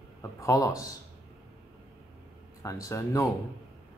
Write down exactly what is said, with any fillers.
Apollos. Answer: no.